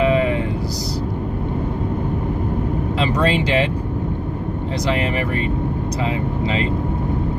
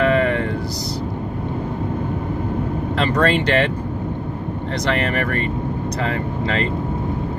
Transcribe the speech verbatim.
As I'm brain dead, as I am every time night.